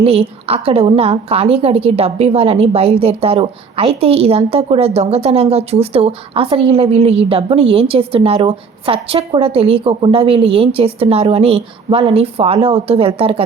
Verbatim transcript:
అక్కడ ఉన్న ఖాళీగడికి డబ్బు ఇవ్వాలని బయలుదేరుతారు. అయితే ఇదంతా కూడా దొంగతనంగా చూస్తూ అసలు ఇలా వీళ్ళు ఈ డబ్బును ఏం చేస్తున్నారు, సత్యకు కూడా తెలియకోకుండా వీళ్ళు ఏం చేస్తున్నారు అని వాళ్ళని ఫాలో అవుతూ వెళ్తారు కదా.